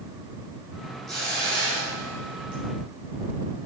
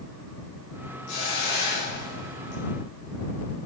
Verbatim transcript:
(no speech)